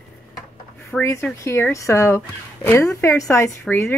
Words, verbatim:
freezer here. So it is a fair size freezer.